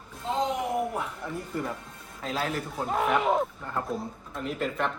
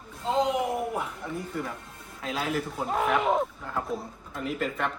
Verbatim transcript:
โอ้อันนี้คือแบบไฮไลท์เลยทุกคนแฟบนะครับผมอันนี้เป็นแฟบ